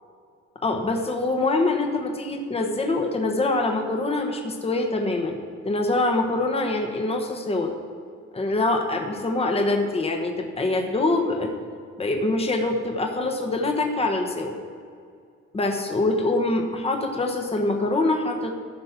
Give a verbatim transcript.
آه، بس ومهم إن أنت أمّا تيجي تنزّله، تنزّله على مكرونة مش مستوية تمامًا، تنزّله على مكرونة يعني النُص سِوَى، اللي هو بيسموها al dente يعني تبقى يا دوب ب مش يا دوب، تبقى خلاص فاضل لها تَكّة على السِوَى. بس، وتقوم حاطط رصص المكرونة، حاطط